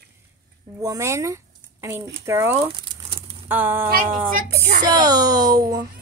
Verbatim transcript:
woman, I mean girl. Uh, so